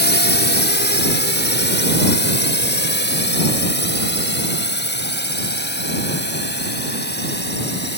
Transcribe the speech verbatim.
(no speech)